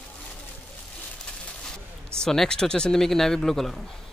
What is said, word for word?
So next వచ్చేసింది మీకు navy blue colour.